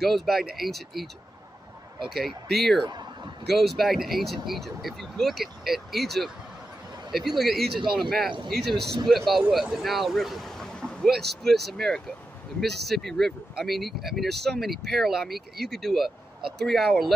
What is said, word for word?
goes back to ancient Egypt. Okay, beer goes back to ancient Egypt. If you look at, at Egypt, if you look at Egypt on a map, Egypt is split by what? The Nile River. What splits America? The Mississippi River. I mean, you, I mean, there's so many parallel. I mean, you could do a, a three-hour